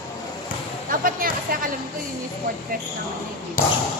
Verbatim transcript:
Dapat nga kasi alam ko yun yung sport fest naman eh.